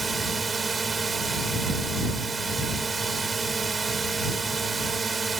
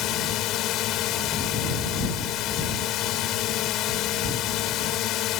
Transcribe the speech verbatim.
(no speech)